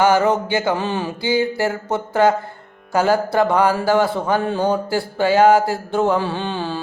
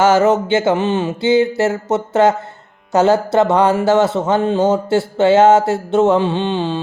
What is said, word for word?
आरोग्यकं कीर्तिर्पुत्र कलत्र बान्धव सुहन्मूर्तिस्प्रयाति ध्रुवम्।